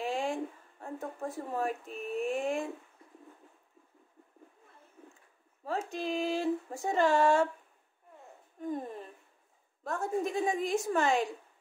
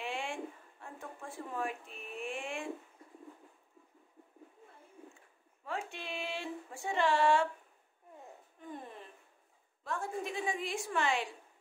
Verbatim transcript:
Antok pa si Martin. Martin, masarap. Hmm. Bakit hindi ka nag-i-smile?